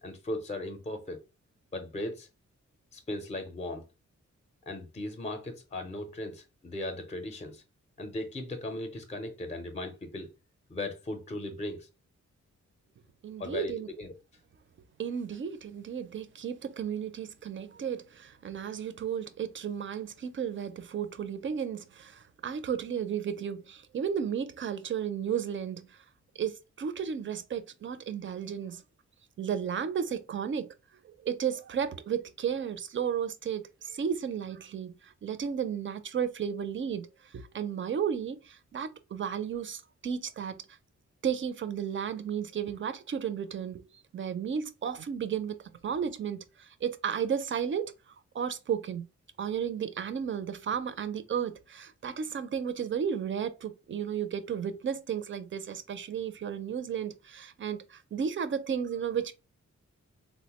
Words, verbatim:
and fruits are imperfect, but breads spins like warmth. And these markets are no trends, they are the traditions. And they keep the communities connected and remind people where food truly brings or where Indeed, it in, begins. indeed, indeed, they keep the communities connected, and as you told, it reminds people where the food truly begins. I totally agree with you. Even the meat culture in New Zealand is rooted in respect, not indulgence. The lamb is iconic. It is prepped with care, slow roasted, seasoned lightly, letting the natural flavor lead. And Mayuri, that values teach that taking from the land means giving gratitude in return, where meals often begin with acknowledgement. It's either silent or spoken, honoring the animal, the farmer, and the earth. That is something which is very rare to, you know, you get to witness things like this, especially if you're in New Zealand. And these are the things, you know, which